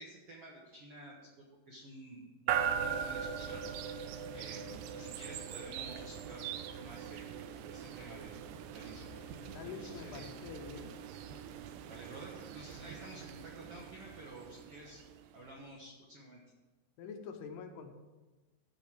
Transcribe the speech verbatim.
ese tema de China, después porque es un, un tema de discusión, eh, si quieres podemos hablar un poco más de, de este tema de permiso. Vale, brother, entonces ahí estamos en contacto, tengo que irme, pero si quieres hablamos próximamente. Listo, seguimos en contacto.